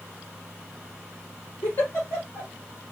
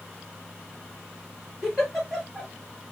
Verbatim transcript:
(no speech)